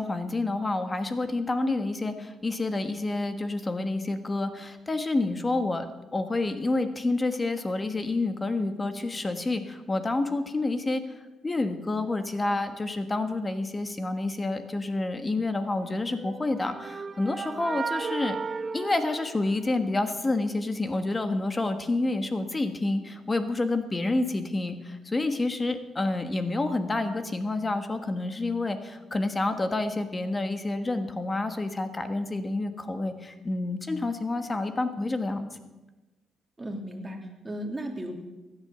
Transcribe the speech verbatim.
环境的话，我还是会听当地的一些一些的一些就是所谓的一些歌。但是你说我我会因为听这些所谓的一些英语歌、日语歌去舍弃我当初听的一些粤语歌或者其他就是当初的一些喜欢的一些就是音乐的话，我觉得是不会的。很多时候就是音乐它是属于一件比较私人的一些事情，我觉得很多时候听音乐也是我自己听，我也不是跟别人一起听。所以其实，呃，也没有很大一个情况下说，可能是因为可能想要得到一些别人的一些认同啊，所以才改变自己的音乐口味。嗯，正常情况下我一般不会这个样子。嗯，明白。嗯，那比如